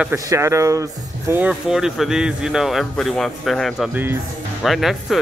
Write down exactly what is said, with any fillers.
Got the shadows, four forty for these. You know, everybody wants their hands on these. Right next to it,